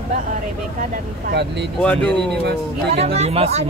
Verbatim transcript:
Mbak Rebecca dan Fadli. Waduh, ini Mas. Dimas